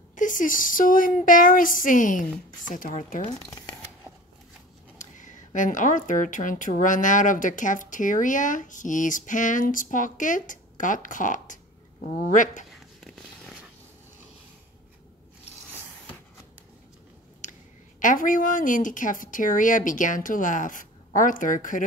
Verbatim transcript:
This is so embarrassing, said Arthur. When Arthur turned to run out of the cafeteria, his pants pocket got caught. Rip! Everyone in the cafeteria began to laugh. Arthur couldn't